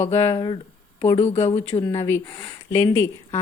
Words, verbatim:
పొగ పొడుగవుచున్నవి లెండి